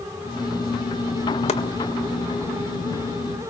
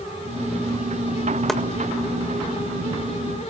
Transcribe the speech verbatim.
(no speech)